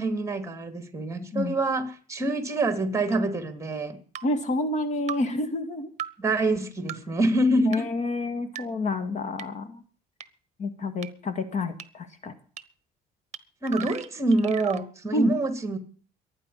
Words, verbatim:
辺にないからあれですけど、焼き鳥うん。は週いちでは絶対食べてるんで、え、そんなに。大好きですね。えー、そうなんだ。え、食べ、食べたい。確かに。なんかドイツにも、そのうん。芋餅に